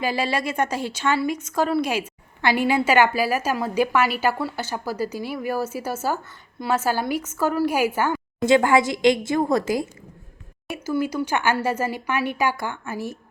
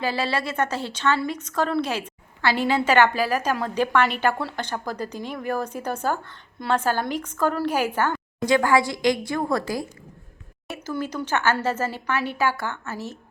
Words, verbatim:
आपल्याला लगेच आता हे छान मिक्स करून घ्यायचं आणि नंतर आपल्याला त्यामध्ये पाणी टाकून अशा पद्धतीने व्यवस्थित असं मसाला मिक्स करून घ्यायचा, म्हणजे भाजी एकजीव होते। तुम्ही तुमच्या अंदाजाने पाणी टाका आणि